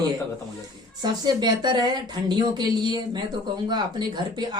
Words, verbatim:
खत्म हो जाती है। सबसे बेहतर है ठंडियों के लिए मैं तो कहूँगा अपने घर पे